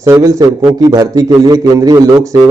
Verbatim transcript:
civil सेवकों की भर्ती के लिए केंद्रीय लोक सेवा